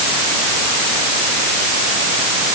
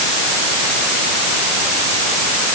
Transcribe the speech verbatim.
(no speech)